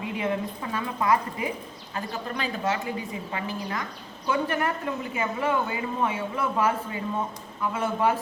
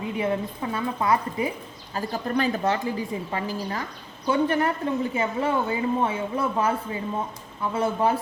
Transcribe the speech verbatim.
வீடியோவை மிஸ் பண்ணாமல் பார்த்துட்டு அதுக்கப்புறமா இந்த பாட்டில் டிசைன் பண்ணிங்கன்னா கொஞ்ச நேரத்தில் உங்களுக்கு எவ்வளோ வேணுமோ எவ்வளோ பால்ஸ் வேணுமோ அவ்வளோ பால்ஸ்